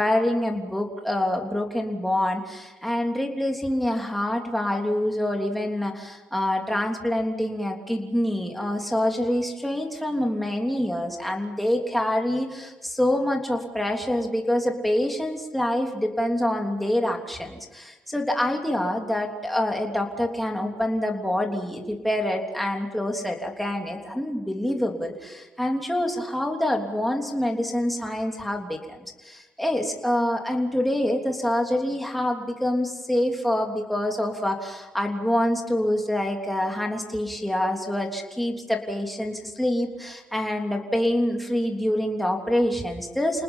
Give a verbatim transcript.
repairing a book, uh, broken bond, and replacing a heart values, or even uh, transplanting a kidney. Uh, surgery strains from many years, and they carry so much of pressures because a patient's life depends on their actions. So the idea that uh, a doctor can open the body, repair it, and close it again is unbelievable, and shows how the advanced medicine science have become. Yes, uh, and today the surgery have become safer because of uh, advanced tools like uh, anesthesia, which keeps the patients asleep and pain free during the operations. This